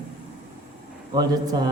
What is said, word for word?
all the time.